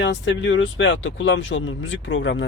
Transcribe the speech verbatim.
yansıtabiliyoruz veyahut da kullanmış olduğumuz müzik programlarını